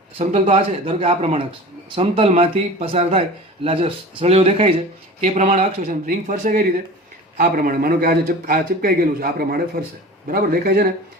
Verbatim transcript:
સમતલ તો આ છે, ધારો કે આ પ્રમાણે અક્ષ સમતલમાંથી પસાર થાય એટલે જે સળિયો દેખાય છે એ પ્રમાણે અક્ષ છે. રિંગ ફરશે કઈ રીતે? આ પ્રમાણે. માનો કે આ જે આ ચિપકાઈ ગયેલું છે આ પ્રમાણે ફરશે. બરાબર દેખાય છે ને?